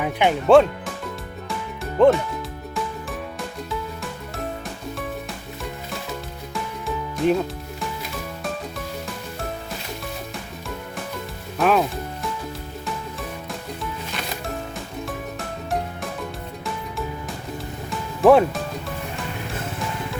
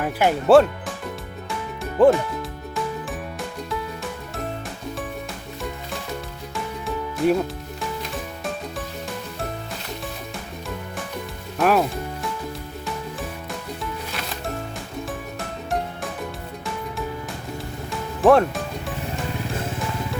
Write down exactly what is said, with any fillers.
ใช่บนบนดีมั้ยเอาบน